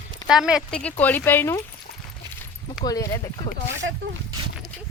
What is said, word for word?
तो आम एतिकी कोली पाइनु मु कोली रे देखो